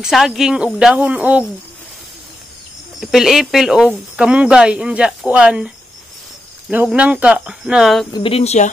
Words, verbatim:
saging og dahon og ipil-ipil og kamunggay inja kuan lahog nang ka na ebidensya.